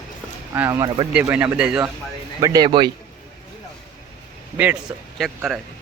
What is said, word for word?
હા અમારા બર્થડે બોયના બધા જો બર્થડે બોય બેટ્સ ચેક કરે છે.